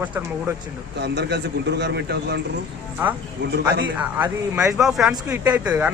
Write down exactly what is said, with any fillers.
వస్తారు మొగుడు వచ్చిండు అందరు కలిసి గుంటూరు గారు ఇట్ అవుతుంది అంటారు అది అది మహేష్ బాబు ఫ్యాన్స్ కు ఇట్ అవుతుంది